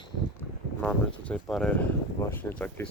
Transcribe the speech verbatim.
Mamy tutaj parę właśnie takich